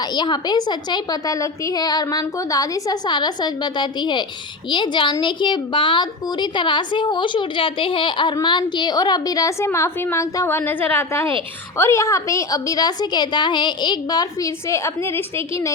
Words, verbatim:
यहाँ पे सच्चाई पता लगती है। अरमान को दादी सा सारा सच बताती है। ये जानने के बाद पूरी तरह से होश उड़ जाते हैं अरमान के और अबीरा से माफ़ी मांगता हुआ नज़र आता है और यहाँ पे अबीरा से कहता है एक बार फिर से अपने रिश्ते की